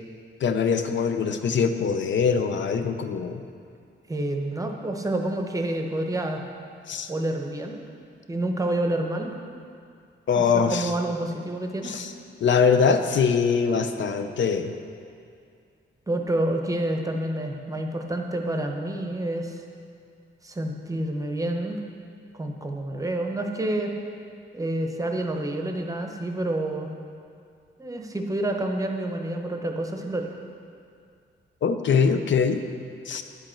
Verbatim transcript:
¿Ganarías como alguna especie de poder o algo como... Eh, no, o sea, como que podría oler bien y nunca voy a oler mal. Eso es como Oh, algo positivo que tiene. la verdad, sí, bastante. Lo otro que también es más importante para mí es sentirme bien con cómo me veo. No es que eh, sea alguien horrible ni nada así, pero eh, si pudiera cambiar mi humanidad por otra cosa, sí lo haría. Ok, ok.